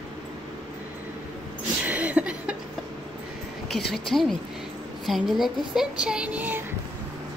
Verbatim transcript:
Guess what time it is? Time to let the sunshine in.